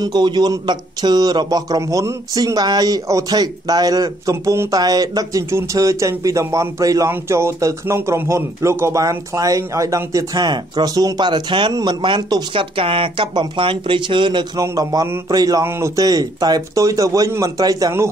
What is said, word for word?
cô yuan đặc chơ rồi bỏ cầm hốn xin bài ô thạch đại cầm pung tại đặc trình chun chơi tranh pi đầm bòn play long châu từ nông cầm hốn lô có bàn khai ai đăng tiệt thả gõ xuông pa đại thán mình ban tụp cắt cà cắp bầm phai play chơi nơi nông đầm bòn play long nô tê tại tôi từ vinh mình trai tàng